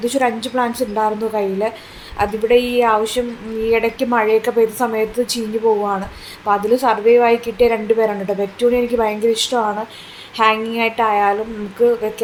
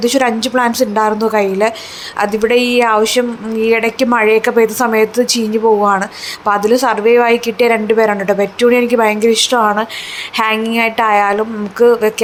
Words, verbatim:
ഏകദേശം ഒരു അഞ്ച് പ്ലാന്റ്സ് ഉണ്ടായിരുന്നു കയ്യിൽ. അതിവിടെ ഈ ആവശ്യം ഈ ഇടയ്ക്ക് മഴയൊക്കെ പെയ്ത സമയത്ത് ചീഞ്ഞ് പോവുകയാണ്. അപ്പോൾ അതിൽ സർവൈവ് ആയി കിട്ടിയ രണ്ട് പേരാണ് കേട്ടോ. പെറ്റൂണിയ എനിക്ക് ഭയങ്കര ഇഷ്ടമാണ്. ഹാങ്ങിങ് ആയിട്ടായാലും നമുക്ക്